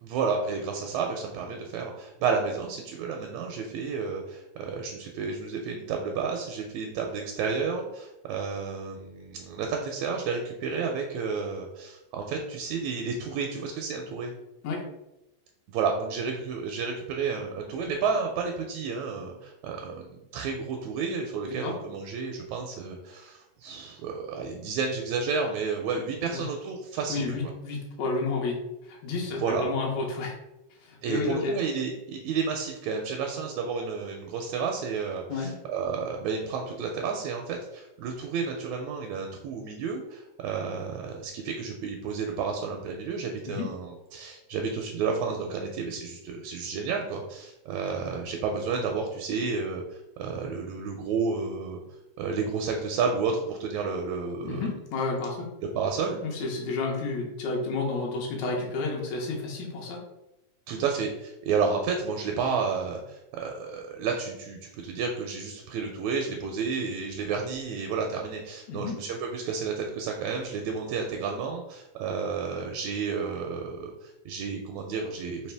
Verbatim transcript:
Voilà et grâce à ça, bah, ça me permet de faire, bah, à la maison si tu veux là maintenant j'ai fait, heu heu, je me suis fait je nous ai fait une table basse, j'ai fait une table extérieure, hem, la table extérieure je l'ai récupérée avec, heu, en fait tu sais les les tourets, tu vois ce que c'est un touret? Oui. Voilà, donc j'ai récu j'ai récupéré un un touret mais pas pas les petits, hein, heu, un très gros touret sur lequel on D'accord. peut manger je pense, heu, heu, allez une dizaine j'exagère mais, heu, ouais huit personnes Oui. autour Oui, facile, huit quoi. huit probablement oui. dix ce serait Voilà. vraiment un gros touret. Oui, Et oui, pour le coup, OK. ouais, il est i il est massif quand même. J'ai la chance d'avoir une, heu, une grosse terrasse et heu Ouais. heu, bah, il me prend toute la terrasse et en fait, le touret naturellement il a un trou au milieu, heu, ce qui fait que je peux y poser le parasol en plein milieu. J'habite Mmh mh. en j'habite au sud de la France donc en été, beh, c'est juste, heu, c'est juste génial, quoi. Heu, j'ai pas besoin d'avoir tu sais, heu heu, le le le gros, heu heu, les gros sacs de sable ou autre pour tenir le Mmh le mh. Ouais, ouais, le parasol. le parasol. Donc c'est c'est déjà inclus directement dans dans ce que tu as récupéré donc c'est assez facile pour ça. Tout à fait et alors en fait, bon je l'ai pas, heu heu, là tu tu tu peux te dire que j'ai juste pris le touret, je l'ai posé et je l'ai verni et voilà terminé. Mmh Non, je mh. me suis un peu plus cassé la tête que ça quand même, je l'ai démonté intégralement, heu, j'ai, heu, j'ai comment dire? J'ai